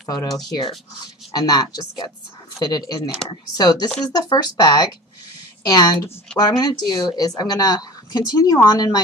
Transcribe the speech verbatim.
photo here, and that just gets fitted in there. So this is the first bag, and what I'm going to do is I'm going to continue on in my